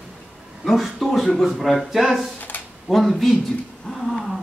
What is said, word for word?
Но что же, возвратясь, он видит?